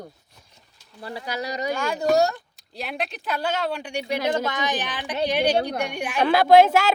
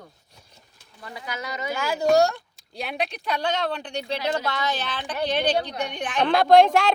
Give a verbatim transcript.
మొన్న కల్లం రోజు కాదు ఎండకి చల్లగా ఉంటది బిడ్డలు బాగా ఎండకి ఏడెక్కిద్దని అమ్మ పోయినసారి